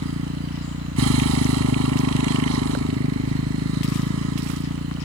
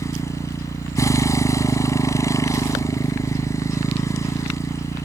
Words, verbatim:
(no speech)